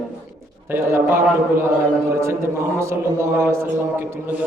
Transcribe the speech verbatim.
তাই আল্লাহ পাক রব্বুল আলামিন বলেছেন যে মুহাম্মদ সাল্লাল্লাহু আলাইহি ওয়াসাল্লামকে তোমরা